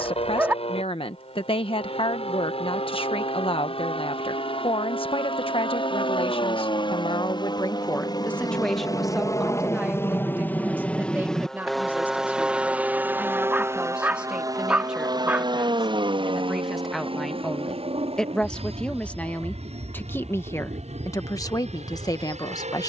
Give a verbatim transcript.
suppressed merriment, that they had hard work not to shriek aloud their laughter. For, in spite of the tragic revelations the morrow would bring forth, the situation was so undeniably ridiculous that they could not resist its humor. I now propose to state the nature of the defense, in the briefest outline only. It rests with you, Miss Naomi, to keep me here, and to persuade me to save Ambrose by